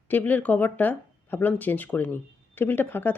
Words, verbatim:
টেবিলের কভারটা ভাবলাম চেঞ্জ করে নিই। টেবিলটা ফাঁকা